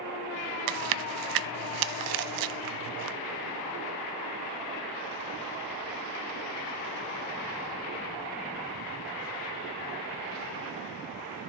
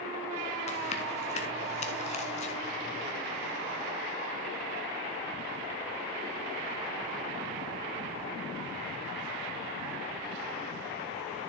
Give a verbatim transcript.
(no speech)